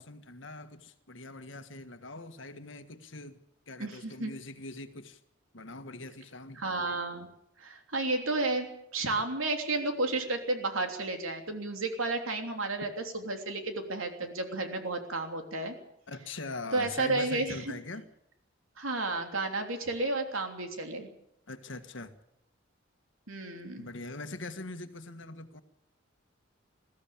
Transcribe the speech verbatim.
मौसम ठंडा, कुछ बढ़िया बढ़िया से लगाओ साइड में कुछ, क्या कहते हैं उसको, म्यूजिक व्यूजिक कुछ बनाओ बढ़िया सी शाम। हाँ हाँ, ये तो है। शाम में एक्चुअली हम लोग कोशिश करते हैं बाहर चले जाएं, तो म्यूजिक वाला टाइम हमारा रहता है सुबह से लेके दोपहर तक, जब घर में बहुत काम होता है। तो अच्छा, ऐसा साइड बाय रहे। साइड चलता है क्या? हाँ, गाना भी चले और काम भी चले। अच्छा अच्छा। हम्म। बढ़िया है। वैसे कैसे म्यूजिक पसंद है, मतलब कौन?